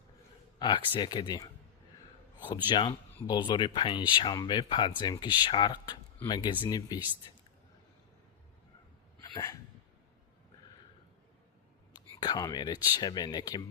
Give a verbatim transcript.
аксия кардем. худжам бозори панҷшанбе падземки шарқ магазини бист. камера чебенеки